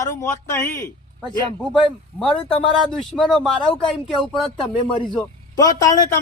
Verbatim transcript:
મારું મોત નહીં. શંભુભાઈ મારું તમારા દુશ્મનો મારા કઈ કેવું પડે તમે મરી જો તો તાણે